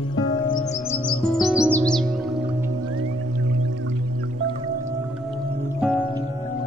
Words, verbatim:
(no speech)